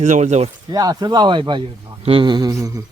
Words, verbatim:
जवळ जवळ हे असं लावाय पाहिजे.